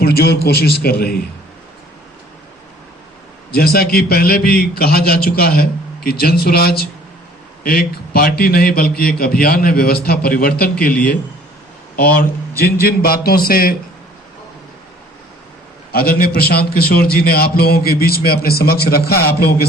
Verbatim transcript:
पुरजोर कोशिश कर रही है। जैसा कि पहले भी कहा जा चुका है कि जनसुराज एक पार्टी नहीं बल्कि एक अभियान है व्यवस्था परिवर्तन के लिए, और जिन जिन बातों से आदरणीय प्रशांत किशोर जी ने आप लोगों के बीच में अपने समक्ष रखा है, आप लोगों के